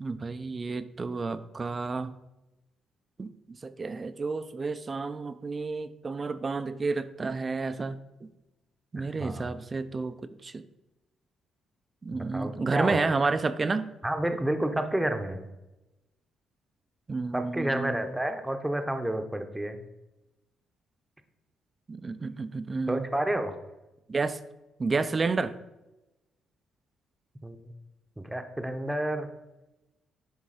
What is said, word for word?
भाई ये तो आपका ऐसा क्या है जो सुबह शाम अपनी कमर बांध के रखता है ऐसा। मेरे हिसाब हाँ, से तो कुछ बताओ हम्म, घर क्या में है होगा। हमारे सबके ना। हाँ, बिल्कुल बिल्कुल सबके घर में है। सबके घर में हम्म, रहता है और सुबह शाम जरूरत पड़ती है। हम्म, हम्म, हम्म, सोच हम्म, पा रहे हो? Gas gas cylinder. हम्म, गैस सिलेंडर